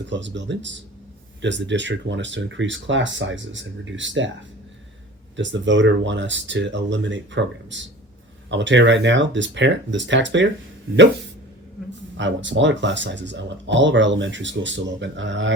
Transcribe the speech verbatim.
to close buildings? Does the district want us to increase class sizes and reduce staff? Does the voter want us to eliminate programs? I'm going to tell you right now, this parent, this taxpayer, nope. I want smaller class sizes. I want all of our elementary schools still open. I